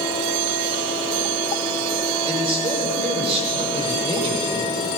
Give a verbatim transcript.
And instead of fear is struck with nature,